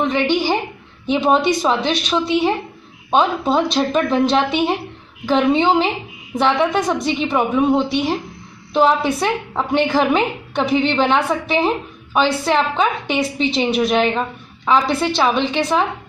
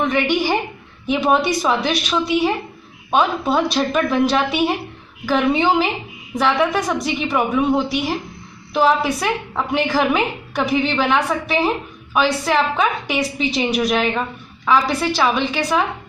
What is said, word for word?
Ready है। ये बहुत ही स्वादिष्ट होती है और बहुत झटपट बन जाती है। गर्मियों में ज़्यादातर सब्ज़ी की प्रॉब्लम होती है, तो आप इसे अपने घर में कभी भी बना सकते हैं और इससे आपका टेस्ट भी चेंज हो जाएगा। आप इसे चावल के साथ